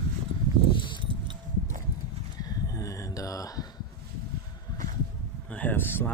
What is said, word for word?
And uh, I have slime.